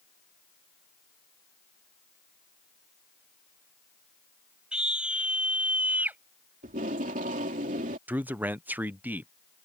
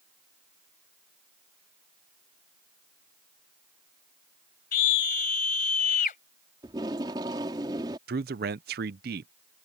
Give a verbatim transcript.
Through the Rent three D